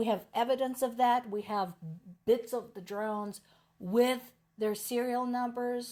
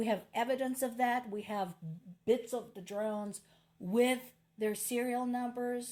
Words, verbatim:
We have evidence of that. We have bits of the drones with their serial numbers.